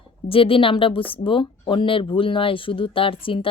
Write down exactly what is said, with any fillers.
যেদিন আমরা বুঝবো অন্যের ভুল নয় শুধু তার চিন্তা